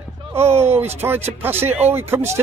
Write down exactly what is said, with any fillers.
Oh, he's tried to pass it. Oh, he comes to